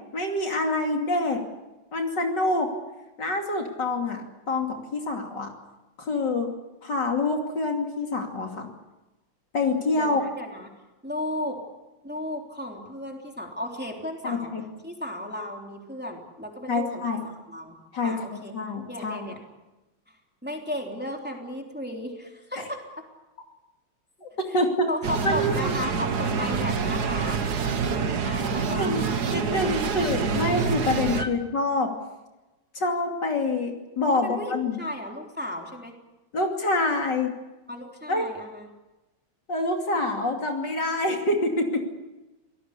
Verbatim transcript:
ไม่มีอะไรเด็กมันสนุกล่าสุดตองอะตองกับพี่สาวอะคือพาลูกเพื่อนพี่สาวอะค่ะไปเที่ยวเดี๋ยวนะเดี๋ยวนะลูกลูกของเพื่อนพี่สาวโอเคเพื่อนสาวใช่ใช่พี่สาวเรามีเพื่อนแล้วก็เป็นลูกของใช่ใช่พี่สาวเราใช่อ่ะโอเคใช่ใช่เนี่ยใช่เนี่ยเนี่ยไม่เก่งเรื่อง Family Tree ขอขอบคุณนะคะขอบคุณไมค์นะคะนิดนึงคือไม่คือประเด็นคือชอบชอบไปบอลูกเป็นผู้หญิกบอลงผู้ชายอ่ะลูกสาวใช่ไหมลูกชายอ๋อลูกชาเอ้ยยอ่ะ เออลูกสาวจำไม่ได้